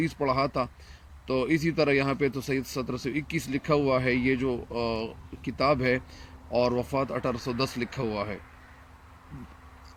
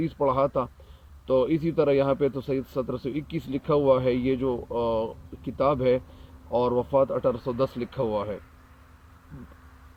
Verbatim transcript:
हदीस पढ़ा था। तो इसी तरह यहाँ पे तो सही सत्रह सौ इक्कीस लिखा हुआ है ये जो आ, किताब है, और वफ़ात अठारह सौ दस लिखा हुआ है।